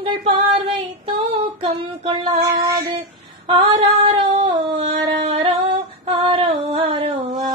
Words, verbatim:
எங்கள் பார்வை தூக்கம் கொள்ளாது. ஆராரோ ஆராரோ ஆரோ ஆரோ